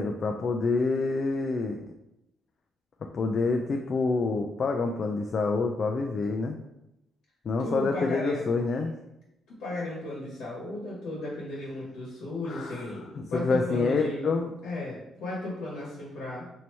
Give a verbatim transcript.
para poder, para poder, tipo, pagar um plano de saúde para viver, né? Não só Tu depender do pagaria, SUS, né? tu pagaria um plano de saúde ou tu dependeria muito do SUS, assim? Se eu Qual é teu tivesse plano de... dinheiro, É, qual é teu plano, assim, pra